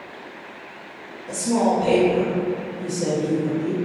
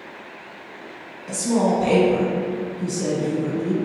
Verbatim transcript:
A small paper, he said eagerly.